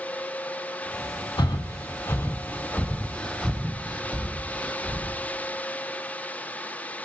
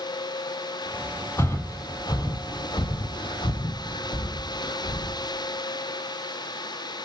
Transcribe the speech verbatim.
(no speech)